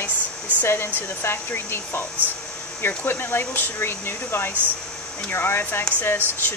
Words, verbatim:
is set into the factory defaults. Your equipment label should read new device, and your R F access should